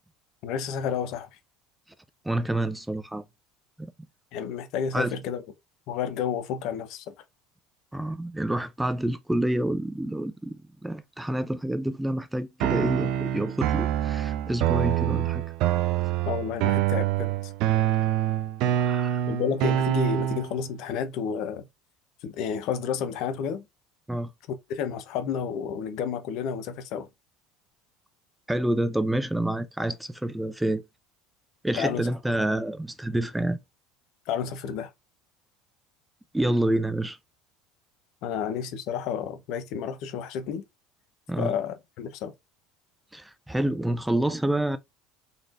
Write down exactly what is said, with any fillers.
انا لسه سافر أوي يا صاحبي. وانا كمان الصراحة. يعني محتاج عارف. اسافر كده وغير جو وافك عن نفسي بصراحة. آه، الواحد بعد الكلية وال- والامتحانات والحاجات دي كلها محتاج كده ايه ياخد ياخد له اسبوعين كده ولا حاجة. اه والله الواحد تعب بجد. طب بقول لك ايه، ما تيجي ما تيجي نخلص امتحانات و يعني خلاص دراسة وامتحانات وكده، اه، ونتفق مع صحابنا و- ونتجمع كلنا ونسافر سوا. حلو ده. طب ماشي، انا معاك. عايز تسافر فين؟ ايه تعالوا الحتة اللي انت نسافر مستهدفها يعني؟ تعالوا نسافر ده. يلا بينا يا باشا. انا نفسي بصراحة بقالي كتير ما رحتش وحشتني، اه، فنروح سوا. حلو ونخلصها بقى.